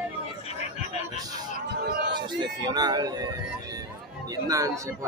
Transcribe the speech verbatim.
Es excepcional. Eh, Vietnam se puede